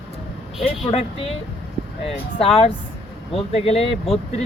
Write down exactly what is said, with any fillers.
এই প্রোডাক্টটি চার্জ বলতে গেলে বত্রিশ